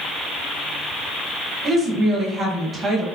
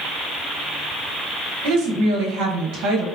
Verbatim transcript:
Is really having a title.